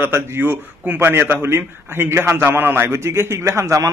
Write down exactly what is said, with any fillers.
এটা জিও কোম্পানি এটা হলিম হিগলে খান জামানা নাই গতিকে হিগলে খান জামানা